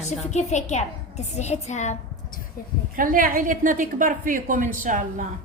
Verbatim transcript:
شوفي كيف هيك تسريحتها. خليها عيلتنا تكبر فيكم ان شاء الله.